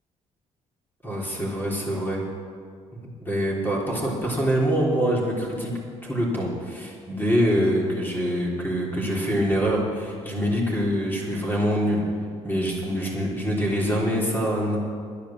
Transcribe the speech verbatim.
Ah, c'est vrai, c'est vrai. Mais pas- perso- personnellement, moi, je me critique tout le temps. Dès euh, que j'ai que, que je fais une erreur, je me dis que je suis vraiment nul. Mais je, je, ne je ne dirai jamais ça